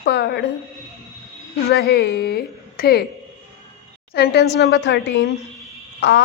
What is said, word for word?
पढ़ रहे थे। Sentence number thirteen,